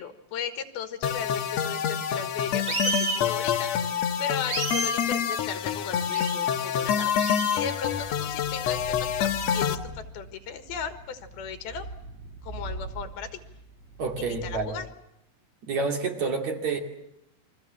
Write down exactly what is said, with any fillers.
Puede que todos ellos realmente no estén detrás de ella, pues porque es muy bonita, pero a ninguno le interesa sentarse a jugar un videojuego en una tarde. Y de pronto tú sí tengas este factor y ese es tu factor diferenciador, pues aprovéchalo como algo a favor para ti. Ok, Invítala a vale. jugar. Digamos que todo lo que te